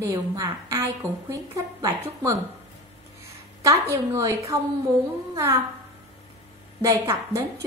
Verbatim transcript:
điều mà ai cũng khuyến khích và chúc mừng. Có nhiều người không muốn đề cập đến